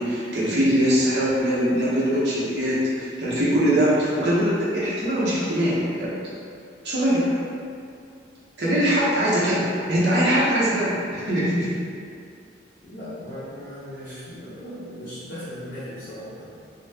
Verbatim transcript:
كان في لسه هوا بنعمل بنعمل دول شيكات، كان في كل ده، وكان كل ده احتمال وشيء اجتماعي صغير. كان إيه الحق عايز أكمّل، أنت أي حد عايز أكمّل. لأ ما ما مش مش داخلة دماغي بصراحة.